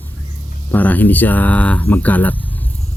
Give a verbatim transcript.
para hindi siya magkalat.